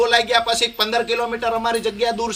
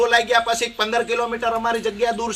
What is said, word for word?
લાગ્યા પછી પંદર કિલોમીટર અમારી જગ્યા દૂર